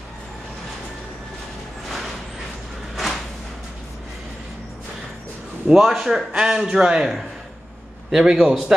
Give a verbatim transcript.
Washer and dryer. There we go. Stop.